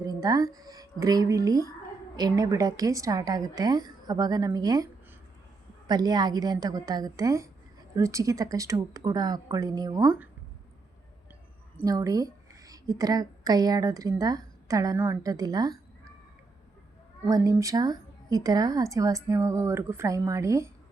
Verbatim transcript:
ಇದರಿಂದ ಗ್ರೇವಿಲಿ ಎಣ್ಣೆ ಬಿಡೋಕ್ಕೆ ಸ್ಟಾರ್ಟ್ ಆಗುತ್ತೆ. ಆವಾಗ ನಮಗೆ ಪಲ್ಯ ಆಗಿದೆ ಅಂತ ಗೊತ್ತಾಗುತ್ತೆ. ರುಚಿಗೆ ತಕ್ಕಷ್ಟು ಉಪ್ಪು ಕೂಡ ಹಾಕ್ಕೊಳ್ಳಿ. ನೀವು ನೋಡಿ, ಈ ಥರ ಕೈ ಆಡೋದ್ರಿಂದ ತಳನೂ ಅಂಟೋದಿಲ್ಲ. ಒಂದು ನಿಮಿಷ ಈ ಥರ ಹಸಿ ವಾಸನೆ ಹೋಗೋವರೆಗೂ ಫ್ರೈ ಮಾಡಿ.